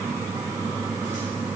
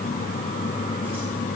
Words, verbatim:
(no speech)